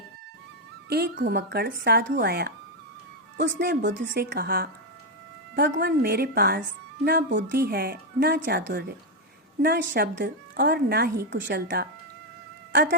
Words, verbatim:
एक घुमक्कड़ साधु आया। उसने बुद्ध से कहा, भगवान, मेरे पास ना बुद्धि है, ना चातुर्य, ना शब्द और ना ही कुशलता, अतः